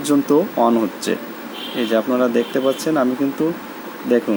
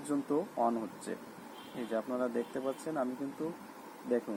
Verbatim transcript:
পর্যন্ত অন হচ্ছে। এই যে আপনারা দেখতে পাচ্ছেন, আমি কিন্তু দেখুন